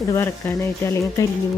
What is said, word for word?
ഇത് വറക്കാനായിട്ട്, അല്ലെങ്കിൽ കരിഞ്ഞു